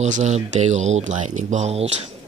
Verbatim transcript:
Was a big old lightning bolt.